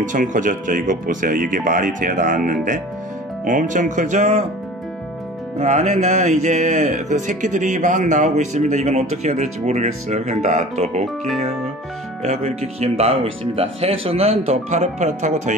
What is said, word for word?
엄청 커졌죠. 이것 보세요. 이게 말이 돼야 나왔는데 엄청 크죠? 안에는 이제 그 새끼들이 막 나오고 있습니다. 이건 어떻게 해야 될지 모르겠어요. 그냥 놔둬 볼게요. 그래갖고 이렇게 기름 나오고 있습니다. 새수는 더 파릇파릇하고 더